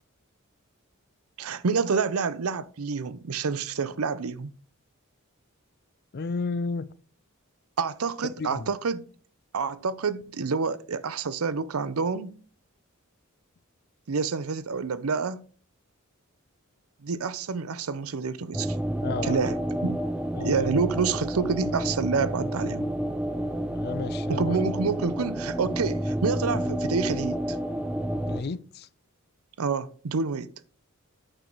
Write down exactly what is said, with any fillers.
مين افضل لاعب لاعب لاعب ليهم، مش مش في تاريخهم، لاعب ليهم؟ امم اعتقد تقريبا. اعتقد اعتقد اللي هو احسن سنه اللي هو كان عندهم، اللي هي السنه اللي فاتت او اللي قبلها، دي احسن من احسن موسم لديريك نوفيتسكي اه كلاعب. يعني لوك، نسخه لوكا دي احسن لاعب عدى عليهم. آه، ماشي ممكن يعني. ممكن ممكن يكون اوكي. مين افضل لاعب في في تاريخ الهيت؟ الهيت. اه دول ويد.